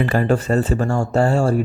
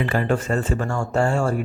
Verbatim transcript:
kind of cells से बना होता है और